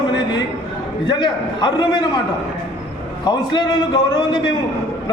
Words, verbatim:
అనేది నిజంగా అర్హమైన మాట. కౌన్సిలర్లను గౌరవంగా మేము